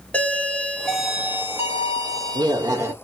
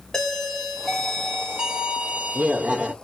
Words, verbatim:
You, brother.